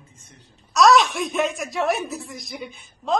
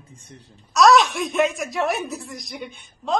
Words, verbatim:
decision. Oh, yeah, it's a joint decision. Both